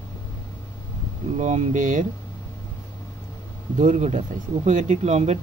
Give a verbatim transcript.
লম্বের দৈর্ঘ্যটা চাইছি উপকেন্দ্রিক লম্বের